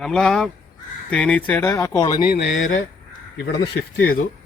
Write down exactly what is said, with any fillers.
നമ്മൾ ആ തേനീച്ചയുടെ ആ കോളനി നേരെ ഇവിടെ നിന്ന് ഷിഫ്റ്റ് ചെയ്തു.